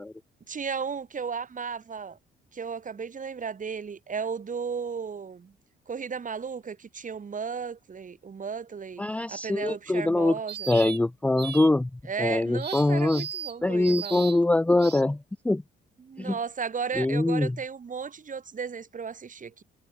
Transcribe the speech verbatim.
Tinha um que eu amava, que eu acabei de lembrar dele, é o do Corrida Maluca, que tinha o Muttley, o Muttley, Ah, a sim, Penélope Corrida Maluca. Charmosa. Segue o pombo, É, segue o nossa, era pombo, muito bom Corrida segue o Maluca. pombo agora. Nossa, agora, eu- agora eu E tenho um monte de outros desenhos pra eu assistir aqui.